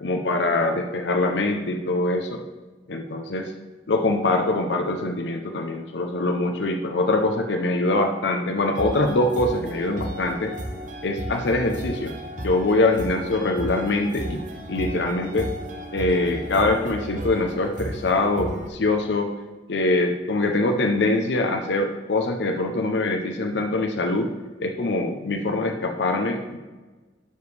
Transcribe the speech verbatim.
como para despejar la mente y todo eso. Entonces, lo comparto, comparto el sentimiento también, suelo hacerlo mucho. Y pues otra cosa que me ayuda bastante, bueno, otras dos cosas que me ayudan bastante es hacer ejercicio. Yo voy al gimnasio regularmente y, y literalmente eh, cada vez que me siento demasiado estresado, ansioso, que como que tengo tendencia a hacer cosas que de pronto no me benefician tanto a mi salud, es como mi forma de escaparme